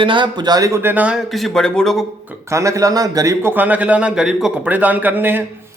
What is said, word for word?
देना है, पुजारी को देना है, किसी बड़े बूढ़ों को खाना खिलाना, गरीब को खाना खिलाना, गरीब को कपड़े दान करने हैं।